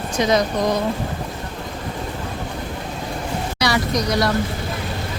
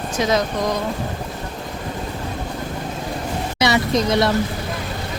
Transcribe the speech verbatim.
আচ্ছা দেখো আটকে গেলাম